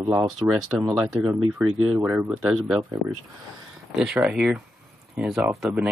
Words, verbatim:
lost. The rest of them look like they're going to be pretty good or whatever, but those are bell peppers. This right here is off the banana.